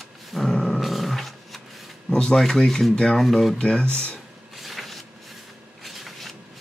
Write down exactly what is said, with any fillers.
Uh, most likely you can download this.